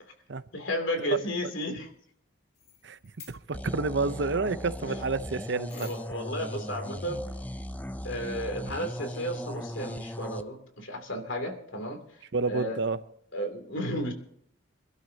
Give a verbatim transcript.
بحبك يا سيسي. انت فكرني بهزر، ايه رايك اصلا في الحاله السياسيه اللي دماغنا؟ والله بص عامة، آه، الحالة السياسية أصلا بص هي مش ولا بد، مش أحسن حاجة، تمام. مش ولا بد، آه، اه. آه، مش